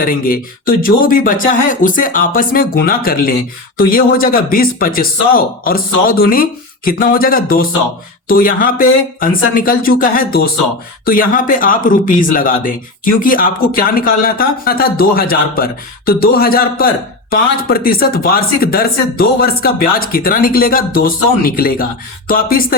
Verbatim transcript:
करेंगे तो जो भी बचा है उसे आपस में गुना कर लें। तो ये हो जाएगा बीस पच्चीस सौ और सौ दूनी कितना हो जाएगा दो सौ। तो यहां पे आंसर निकल चुका है दो सौ। तो यहां पे आप रुपीज लगा दें क्योंकि आपको क्या निकालना था था दो हजार पर। तो दो हजार पर पांच प्रतिशत वार्षिक दर से दो वर्ष का ब्याज कितना निकलेगा दो सौ निकलेगा। तो आप इस